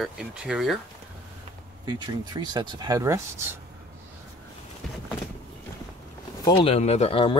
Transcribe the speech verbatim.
interior featuring three sets of headrests, fold down leather armrests.